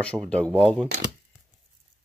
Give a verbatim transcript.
Marshall, Doug Baldwin.